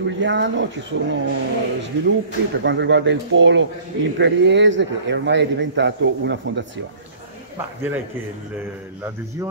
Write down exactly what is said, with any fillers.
Giuliano ci sono sviluppi per quanto riguarda il polo imperiese che ormai è diventato una fondazione. Ma direi che l'adesione